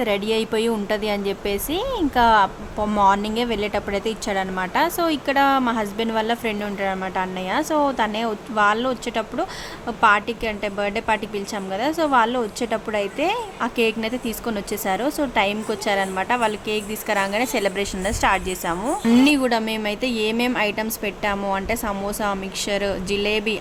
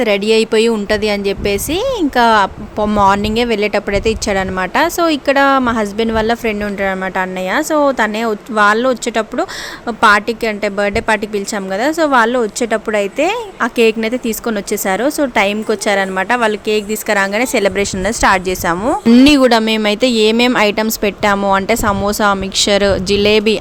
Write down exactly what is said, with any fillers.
Ready అయిపోయి ఉంటుంది అని చెప్పేసి ఇంకా మార్నింగే వెళ్ళేటప్పుడు అయితే ఇచ్చాడనమాట. సో ఇక్కడ మా హస్బెండ్ వాళ్ళ ఫ్రెండ్ ఉంటాడనమాట అన్నయ్య. సో తనే వాళ్ళు వచ్చేటప్పుడు పార్టీకి అంటే బర్త్డే పార్టీకి పిలిచాం కదా, సో వాళ్ళు వచ్చేటప్పుడు అయితే ఆ కేక్ని అయితే తీసుకొని వచ్చేసారు. సో టైంకి వచ్చారనమాట. వాళ్ళు కేక్ తీసుకురాగానే సెలబ్రేషన్ స్టార్ట్ చేసాము. అన్నీ కూడా మేమైతే ఏమేమి ఐటమ్స్ పెట్టాము అంటే సమోసా, మిక్చర్, జిలేబీ